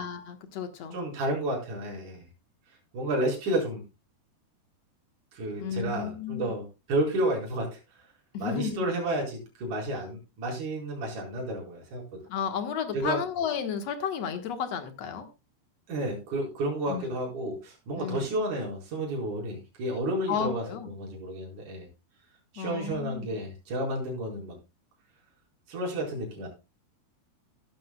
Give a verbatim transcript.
아 그쵸, 그쵸. 좀 다른 것 같아요. 예예. 뭔가 레시피가 좀 그 제가 좀 음. 더 배울 필요가 있는 것 같아요. 많이 시도를 해 봐야지 그 맛이 안 맛있는 맛이 안 나더라고요 생각보다. 아 아무래도 파는 제가 거에는 설탕이 많이 들어가지 않을까요? 예. 그런 그런 것 음. 같기도 하고 뭔가 더 음. 시원해요 스무디 볼이. 그게 얼음이 아 들어가서 그래요? 그런 건지 모르겠는데 예. 시원시원한 어. 게 제가 만든 거는 막 슬러시 같은 느낌이 안